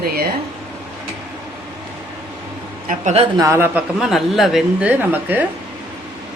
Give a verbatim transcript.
அப்போ தான் அது நாலா பக்கமாக நல்லா வெந்து நமக்கு